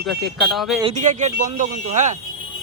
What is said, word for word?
Cake কাটা হবে। এইদিকে গেট বন্ধ কিন্তু, হ্যাঁ